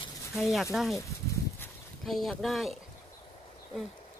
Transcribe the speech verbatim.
ใครอยากได้ใครอยากได้อืม